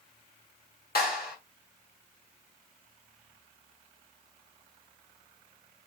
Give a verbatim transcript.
(no speech)